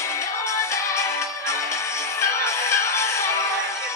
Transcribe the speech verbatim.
(no speech)